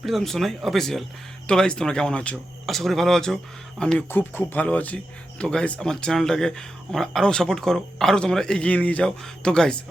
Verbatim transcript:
Pritam Sonai official. তো guys তোমরা কেমন আছো? আশা করি ভালো আছো। আমি খুব খুব ভালো আছি। তো গাইজ আমার চ্যানেলটাকে আমরা আরও সাপোর্ট করো, আরও তোমরা এগিয়ে নিয়ে যাও। তো গাইজ